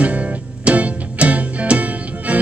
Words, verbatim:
(no speech)